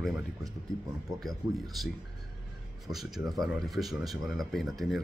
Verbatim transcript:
Un problema di questo tipo non può che acuirsi, forse c'è da fare una riflessione se vale la pena tenere